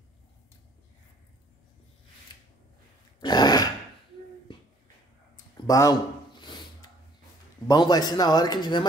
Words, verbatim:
Ah. Bom. Bom vai ser na hora que a gente vê mais.